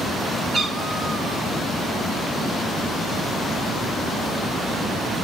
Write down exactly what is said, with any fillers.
(no speech)